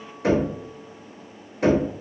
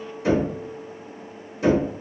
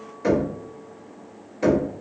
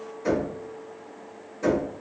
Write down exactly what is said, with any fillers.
(no speech)